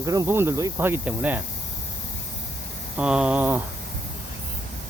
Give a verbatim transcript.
그런 부분들도 있고 하기 때문에 어